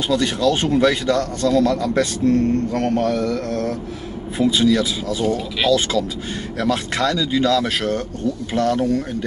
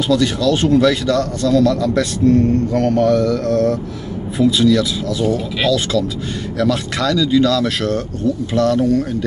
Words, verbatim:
Muss man sich raussuchen, welche da, sagen wir mal, am besten, sagen wir mal, äh, funktioniert, also okay. auskommt. Er macht keine dynamische Routenplanung, in